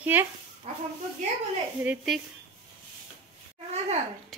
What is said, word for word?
देखिए ऋतिक कहाँ जा रहे हैं?